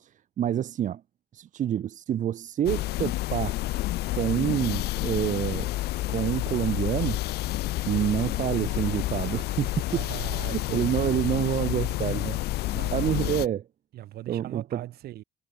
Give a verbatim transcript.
Mas assim, ó, eu te digo, se você topar com um, é, com um colombiano, não fale assim ditado. eles, não, eles não vão gostar, né? Ah, não, é, Já vou deixar anotado isso aí.